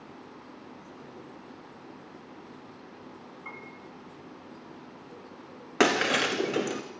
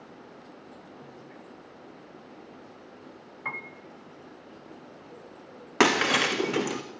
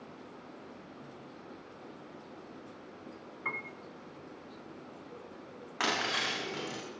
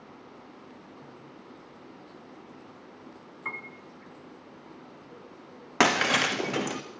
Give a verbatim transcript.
(no speech)